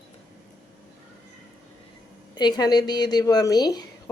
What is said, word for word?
এখানে দিয়ে দেব আমি